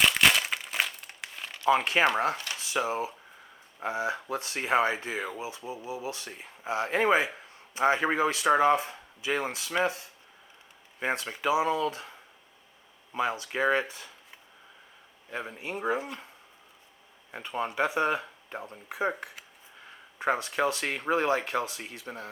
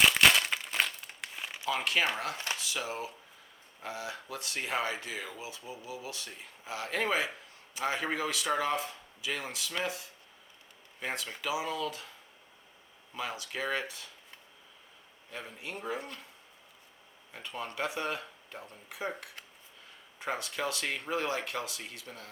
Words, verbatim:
on camera, so uh, let's see how I do. We'll, we'll, we'll, we'll see. Uh, anyway, uh, here we go. We start off Jalen Smith, Vance McDonald, Myles Garrett, Evan Ingram, Antoine Betha, Dalvin Cook, Travis Kelce. Really like Kelce. He's been a